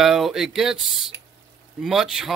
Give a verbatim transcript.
So it gets much hotter.